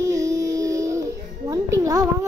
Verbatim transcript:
வந்துட்டீங்களா? வாங்க.